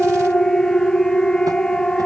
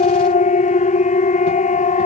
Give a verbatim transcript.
(no speech)